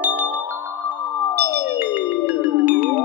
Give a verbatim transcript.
(no speech)